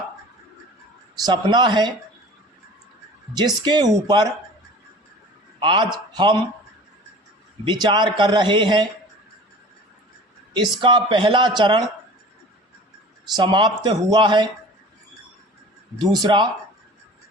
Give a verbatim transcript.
सपना है जिसके ऊपर आज हम विचार कर रहे हैं। इसका पहला चरण समाप्त हुआ है। दूसरा